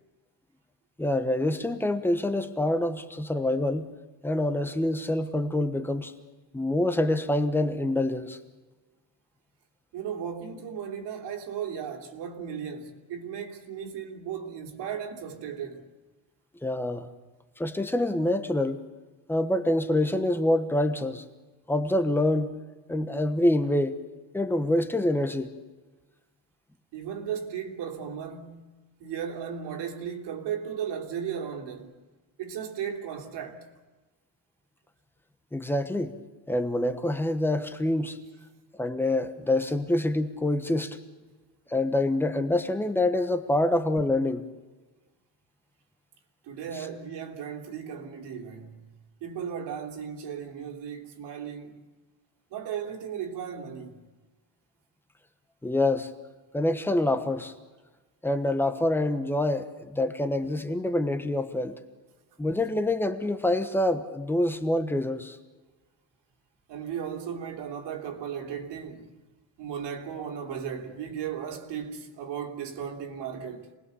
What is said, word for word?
Yeah, resisting temptation is part of s- survival, and honestly, self control becomes more satisfying than indulgence. You know, walking through Marina, I saw yachts worth millions. It makes me feel both inspired and frustrated. Yeah, frustration is natural, uh, but inspiration is what drives us. Observe, learn, and every in way, it wastes energy. Even the street performer here earn modestly compared to the luxury around them. It's a state construct. Exactly, and Monaco has the extremes, and uh, the simplicity coexist, and the ind- understanding that is a part of our learning. Today I- we have joined free community event. People were dancing, sharing music, smiling. Not everything require money. Yes, connection laughers, and a laughter and joy that can exist independently of wealth. Budget living amplifies the, those small treasures. And we also met another couple attending Monaco on a budget. We gave us tips about discounting market.